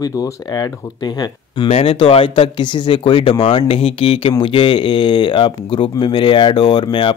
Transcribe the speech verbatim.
भी दोस्त ऐड होते हैं। मैंने तो आज तक किसी से कोई डिमांड नहीं की कि मुझे ए, आप ग्रुप में मेरे ऐड हो और मैं आप